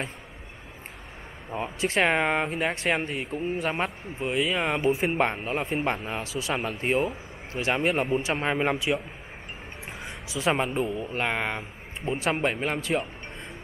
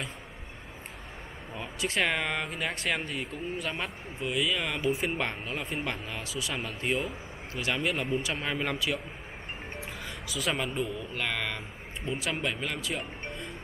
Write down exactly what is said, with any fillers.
Đó, chiếc xe Hyundai Accent thì cũng ra mắt với bốn phiên bản, đó là phiên bản số sàn bản thiếu với giá biết là bốn trăm hai mươi lăm triệu, số sàn bản đủ là bốn trăm bảy mươi lăm triệu,